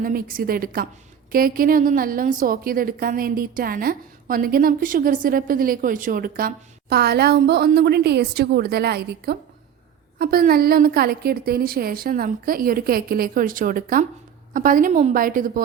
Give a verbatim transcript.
ഒന്ന് മിക്സ് ചെയ്തെടുക്കാം. കേക്കിനെ ഒന്ന് നല്ലോണം സോക്ക് ചെയ്തെടുക്കാൻ വേണ്ടിയിട്ടാണ്. ഒന്നുകിൽ നമുക്ക് ഷുഗർ സിറപ്പ് ഇതിലേക്ക് ഒഴിച്ചു കൊടുക്കാം. പാലാവുമ്പോൾ ഒന്നും കൂടി ടേസ്റ്റ് കൂടുതലായിരിക്കും. അപ്പോൾ ഇത് നല്ലൊന്ന് കലക്കിയെടുത്തതിന് ശേഷം നമുക്ക് ഈ ഒരു കേക്കിലേക്ക് ഒഴിച്ചു കൊടുക്കാം. അപ്പോൾ അതിന് മുമ്പായിട്ട് ഇതുപോലെ